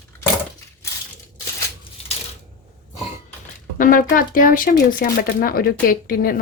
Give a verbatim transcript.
നമ്മൾക്ക് അത്യാവശ്യം യൂസ് ചെയ്യാൻ പറ്റുന്ന ഒരു കേക്ക് ടിന്